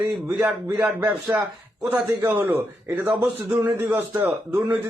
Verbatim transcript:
বিরাট বিরাট ব্যবসা কোথা থেকে হলো? এটা তো অবশ্যই দুর্নীতিগ্রস্ত দুর্নীতি